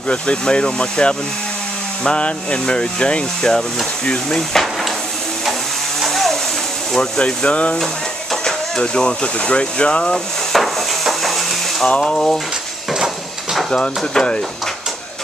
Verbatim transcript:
Progress they've made on my cabin, mine and Mary Jane's cabin, excuse me. Work they've done, they're doing such a great job. All done today.